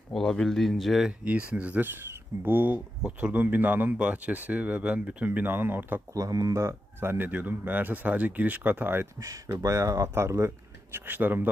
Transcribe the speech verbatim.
olabildiğince iyisinizdir. Bu oturduğum binanın bahçesi ve ben bütün binanın ortak kullanımında zannediyordum. Meğerse sadece giriş kata aitmiş ve bayağı atarlı çıkışlarımda